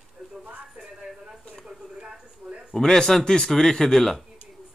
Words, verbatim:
V mene je samo tisto, ko grehe dela.